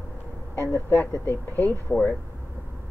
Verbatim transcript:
and the fact that they paid for it